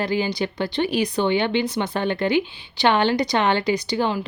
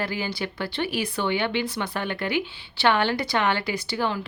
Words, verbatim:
Curry అని చెప్పొచ్చు. ఈ సోయా బీన్స్ మసాలా కర్రీ చాలా అంటే చాలా టేస్టీగా ఉంటుంది.